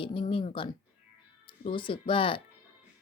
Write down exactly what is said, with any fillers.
นิ่งๆก่อนรู้สึกว่า